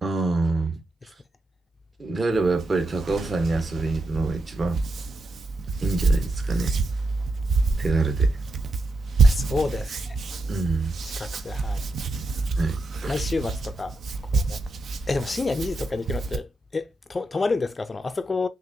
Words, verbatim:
うん。であればやっぱり高尾山に遊びに行くのが一番いいんじゃないですかね。手軽で。そうですね。うん。近くで、はい。はい。毎週末とか、こうね。え、でも深夜にじとかに行くのって、え、と泊まるんですか？その、あそこ